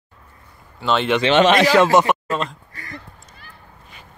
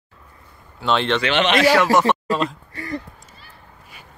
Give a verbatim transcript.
Na így azért már másabb a faszom.